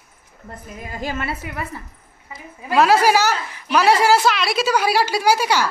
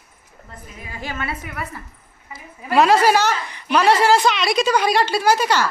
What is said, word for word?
बसले हे मनस्वी बस ना. मनस्वी ना मनस्वी ना साडी किती भारी घातलीत माहिती का.